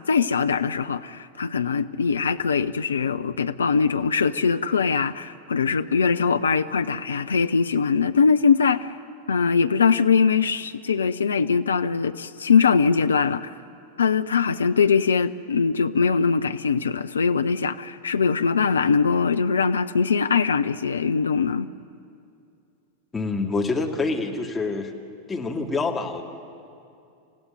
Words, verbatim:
再小点的时候，他可能也还可以，就是给他报那种社区的课呀，或者是约着小伙伴一块打呀，他也挺喜欢的。但他现在，嗯、呃，也不知道是不是因为这个现在已经到这个青少年阶段了，他他好像对这些嗯就没有那么感兴趣了。所以我在想，是不是有什么办法能够就是让他重新爱上这些运动呢？嗯，我觉得可以，就是定个目标吧。